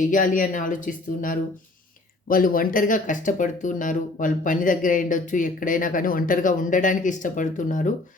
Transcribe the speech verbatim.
చేయాలి అని ఆలోచిస్తున్నారు. వాళ్ళు ఒంటరిగా కష్టపడుతున్నారు. వాళ్ళు పని దగ్గర ఉండొచ్చు, ఎక్కడైనా కానీ ఒంటరిగా ఉండడానికి ఇష్టపడుతున్నారు.